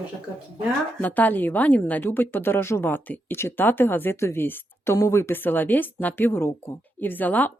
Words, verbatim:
Як я. Наталія Іванівна любить подорожувати і читати газету «Вість», тому виписала «Вість» на півроку і взяла